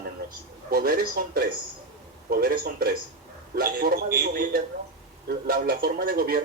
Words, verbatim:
Poderes son tres. Poderes son tres. La eh, forma de gobierno, la, la forma de gobierno